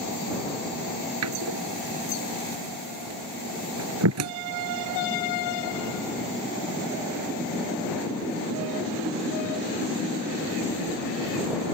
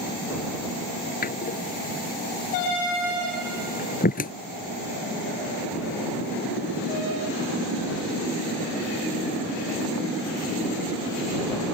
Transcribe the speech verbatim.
(no speech)